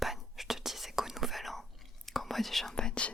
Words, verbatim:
champagne. Je te disais qu'au Nouvel An, quand on boit du champagne chez